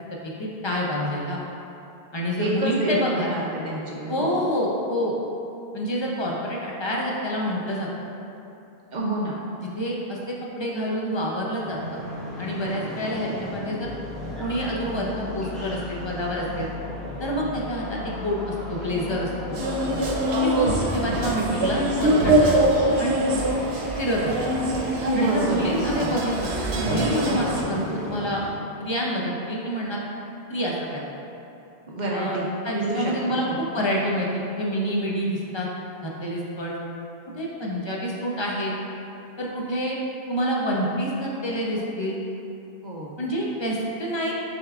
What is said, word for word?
मस्तपैकी टाय बांधायला आणि जर एकच मुलींकडे बघाल वेशभूषा असते त्यांची. हो, हो, हो. म्हणजे जर कॉर्पोरेट अटायर त्याला म्हटलं जातं. हो ना. जिथे असे कपडे घालून वावरलं जातं आणि बऱ्याच वेळेला ह्याच्यामध्ये जर कोणी अजून वरचं पोस्टवर असेल, पदावर असेल, तर मग त्याच्या हातात एक कोट असतो, ब्लेझर असतो. तो तेव्हा तेव्हा मीटिंगला आणि फिरत असतो. आणि तुम्ही एखादे बघितलं तुम्हाला स्त्रियांमध्ये तुम्ही म्हणणार स्त्री असं काही अ, व्हरायटी दिसू त्यांच्यामध्ये शकते. तुम्हाला खूप व्हरायटी मिळते. कुठे मिनी मिडी दिसतात घातलेले स्कर्ट्स, कुठे पंजाबी सूट आहेत, तर कुठे तुम्हाला वन पीस घातलेले दिसतील. हो. म्हणजे वेस्टर्नाइज्ड